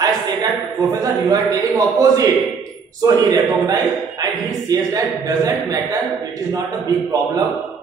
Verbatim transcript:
I said that Professor, you are telling opposite. So he recognized and he says that doesn't matter. It is not a big problem.